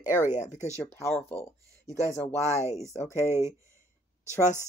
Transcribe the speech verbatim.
area because you're powerful. You guys are wise, okay? Trust